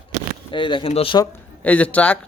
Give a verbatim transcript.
এই দেখেন দর্শক, এই যে ট্রাক